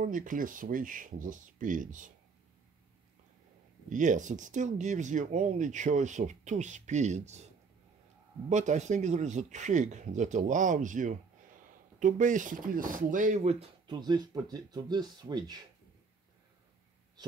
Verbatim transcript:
electronically switch the speeds. Yes, it still gives you only choice of two speeds, but I think there is a trick that allows you to basically slave it to this, to this switch.